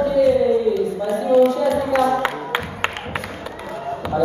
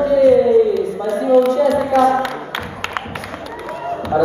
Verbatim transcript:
Спасибо, участникам.